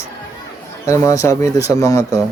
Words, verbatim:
Ano masasabi nito sa mga to?